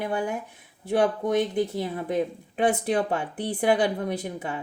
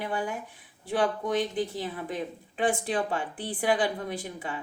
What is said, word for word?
वाला है, जो आपको एक देखिए यहाँ पे ट्रस्ट योर पार्ट, तीसरा कन्फर्मेशन कार्ड,